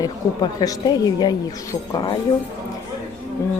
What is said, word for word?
Купа хештегів, я їх шукаю.